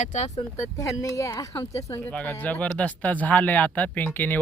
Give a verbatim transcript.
खायचं असेल तर त्यांनी या आमच्या संग. बघा जबरदस्त झालंय आता पिंकीने